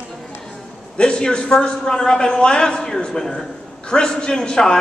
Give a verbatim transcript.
This year's first runner-up and last year's winner, Christian Child.